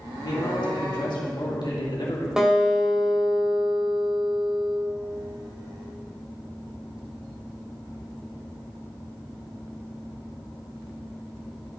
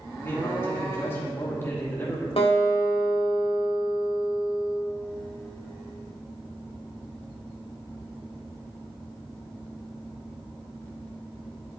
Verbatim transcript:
Hey Bob, take an address from what we're going to do in Everroom.